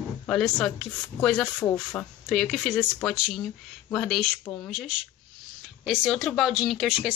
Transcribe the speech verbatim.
Olha só que coisa fofa. Foi eu que fiz esse potinho. Guardei esponjas. Esse outro baldinho que eu esqueci